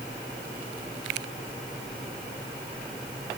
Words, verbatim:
(no speech)